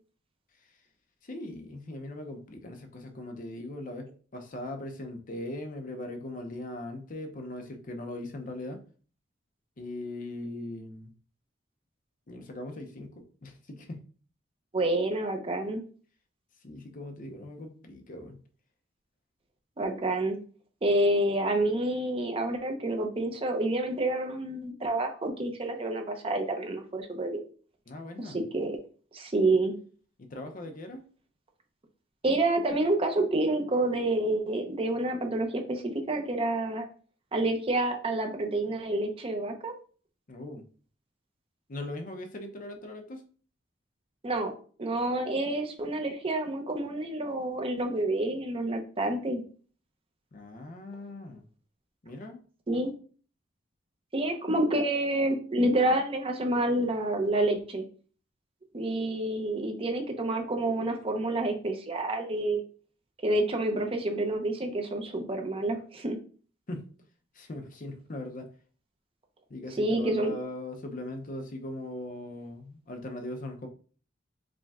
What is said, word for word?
Sí, y a mí no me complican esas cosas como te digo. La vez pasada presenté, me preparé como el día antes, por no decir que no lo hice en realidad. Y, y nos sacamos seis cinco. Así que Buena, bacán, sí, sí, como te digo, no me complica, weón. bacán. Eh, a mí, ahora que lo pienso, hoy día me entregaron un trabajo que hice la semana pasada y también me fue súper bien. Ah, buena. Así que sí. ¿Y trabajo de qué era? Era también un caso clínico de, de una patología específica que era alergia a la proteína de leche de vaca. Uh, ¿no es lo mismo que ser intolerante a la lactosa? No, no es una alergia muy común en, lo- en los bebés, en los lactantes. Ah, mira. Sí, sí, es como que literal les hace mal la, la leche y, y tienen que tomar como unas fórmulas especiales, que de hecho mi profe siempre nos dice que son súper malas. Se me imagino, la verdad. Y casi Sí, que todos son, los suplementos así como alternativos son co-